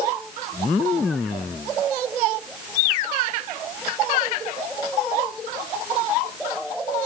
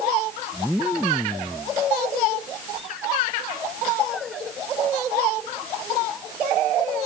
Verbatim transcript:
Mmm.